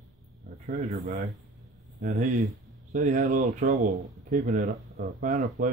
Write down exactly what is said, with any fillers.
our treasure bag, and he said he had a little trouble keeping it, uh, finding a place